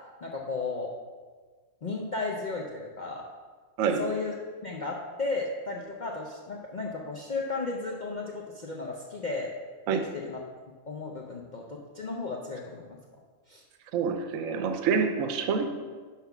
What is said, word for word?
なんかこう忍耐強いというか、はい、そういう面があってたりとか、あとなんか何かこう習慣でずっと同じことするのが好きで生きてるなと思う部分と、どっちの方が強いと思いますか？そうですね、まあ、全もう正